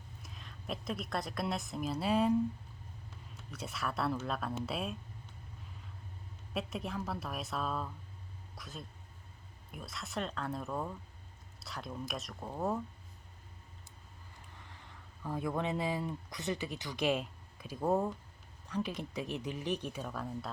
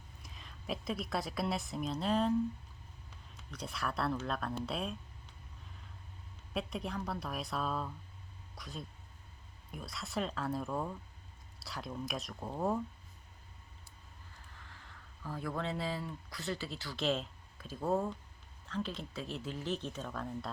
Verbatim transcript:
빼뜨기까지 끝냈으면은 이제 사 단 올라가는데 빼뜨기 한 번 더 해서 구슬 요 사슬 안으로 자리 옮겨주고, 어, 요번에는 구슬뜨기 두 개 그리고 한길긴뜨기 늘리기 들어가는 단